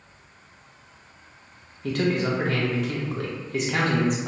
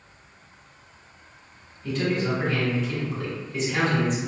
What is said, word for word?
He took his upper hand mechanically, his countenance